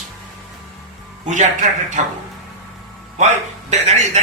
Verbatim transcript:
who's attracted Thakur. Why? That, that is that